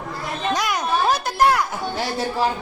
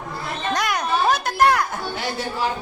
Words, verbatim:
Nah, oh tata. Eh, dari